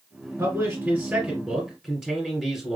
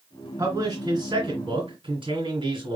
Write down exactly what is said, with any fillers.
published his second book containing these